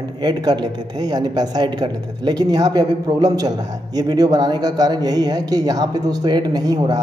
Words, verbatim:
Add कर लेते थे, यानी पैसा ऐड कर लेते थे। लेकिन यहाँ पे अभी प्रॉब्लम चल रहा है। ये वीडियो बनाने का कारण यही है कि यहाँ पे दोस्तों ऐड नहीं हो रहा